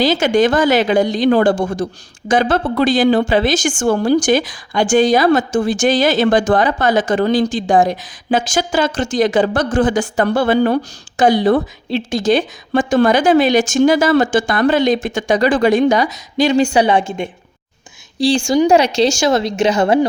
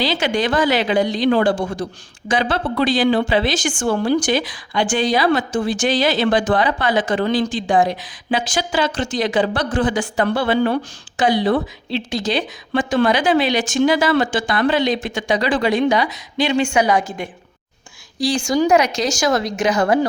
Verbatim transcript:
ಅನೇಕ ದೇವಾಲಯಗಳಲ್ಲಿ ನೋಡಬಹುದು. ಗರ್ಭಗುಡಿಯನ್ನು ಪ್ರವೇಶಿಸುವ ಮುಂಚೆ ಅಜೇಯ ಮತ್ತು ವಿಜೇಯ ಎಂಬ ದ್ವಾರಪಾಲಕರು ನಿಂತಿದ್ದಾರೆ. ನಕ್ಷತ್ರಾಕೃತಿಯ ಗರ್ಭಗೃಹದ ಸ್ತಂಭವನ್ನು ಕಲ್ಲು, ಇಟ್ಟಿಗೆ ಮತ್ತು ಮರದ ಮೇಲೆ ಚಿನ್ನದ ಮತ್ತು ತಾಮ್ರಲೇಪಿತ ತಗಡುಗಳಿಂದ ನಿರ್ಮಿಸಲಾಗಿದೆ. ಈ ಸುಂದರ ಕೇಶವ ವಿಗ್ರಹವನ್ನು